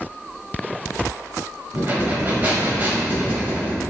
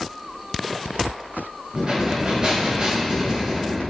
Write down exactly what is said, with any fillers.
(no speech)